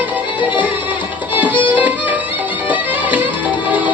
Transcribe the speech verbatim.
(no speech)